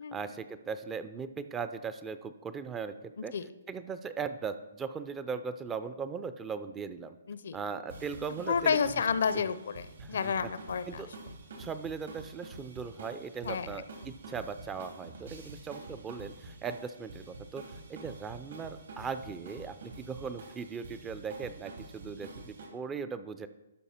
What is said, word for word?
আ হুম। সেক্ষেত্রে আসলে মেপে কাজ এটা আসলে খুব কঠিন হয় অনেক ক্ষেত্রে। জি। সেক্ষেত্রে হচ্ছে এডজাস্ট যখন যেটা দরকার হচ্ছে লবণ কম হলো একটু লবণ দিয়ে দিলাম। জি। আ তেল কম হলে তেল পুরোটাই একটু হচ্ছে বেশি দিয়ে আন্দাজের দিলাম। উপরে যারা রান্না করেন কিন্তু আসলে। সব মিলে যাতে আসলে সুন্দর হয় এটাই হলো হ্যাঁ, আপনার হ্যাঁ। ইচ্ছা বা চাওয়া হয়। তো এটা কিন্তু বেশ চমৎকার বললেন অ্যাডজাস্টমেন্ট এর কথা। তো এই যে রান্নার আগে আপনি কি কখনো ভিডিও টিউটোরিয়াল দেখেন নাকি শুধু রেসিপি পড়েই ওটা বুঝেন?